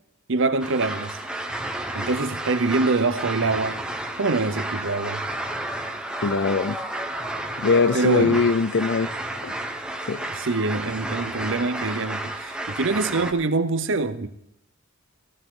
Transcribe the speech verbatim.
y va a controlarlos. Entonces estáis viviendo debajo del agua. ¿Cómo no ves ese tipo de agua? No, debe haber sido el internet. Sí, sí, es un problema que digamos. Y creo que se llama Pokémon Buceo.